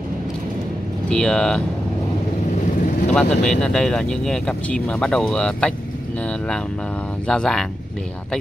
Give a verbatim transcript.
Thì uh, các bạn thân mến, là đây là những cặp chim mà bắt đầu uh, tách uh, làm uh, ra giảng để uh, tách